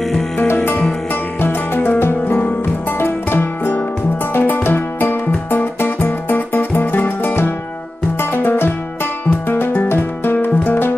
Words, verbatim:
(no speech)